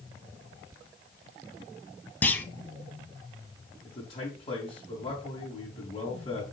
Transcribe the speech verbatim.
It's a tight place, but luckily we've been well fed.